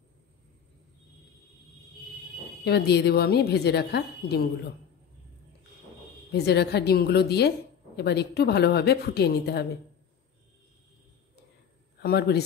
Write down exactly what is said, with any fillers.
এবার দিয়ে দেবো আমি ভেজে রাখা ডিমগুলো। ভেজে রাখা ডিমগুলো দিয়ে এবার একটু ভালোভাবে ফুটিয়ে নিতে হবে। আমার